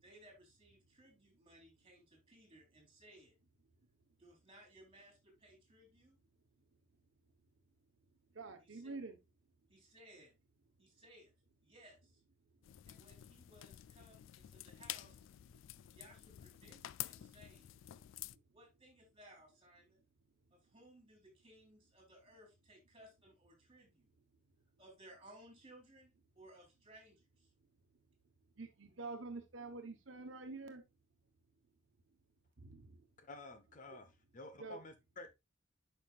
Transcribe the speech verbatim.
they that received tribute money came to Peter and said, doth not your master pay tribute? God, keep reading. He said, he said, yes. And when he was come into the house, Yahshua prevented him, saying, what thinkest thou, Simon? Of whom do the kings of the earth take custom or tribute? Of their own children or of strangers? You, you guys understand what he's saying right here? Come, come. Yo, yo,